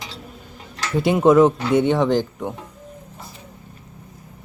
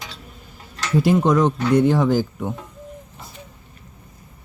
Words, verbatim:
Fitting করুক, দেরি হবে একটু।